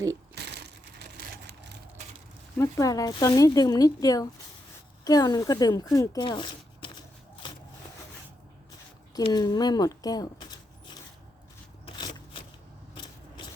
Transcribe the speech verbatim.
ไม่เป็นไรตอนนี้ดื่มนิดเดียวแก้วนึงก็ดื่มครึ่งแก้วกินไม่หมดแก้ว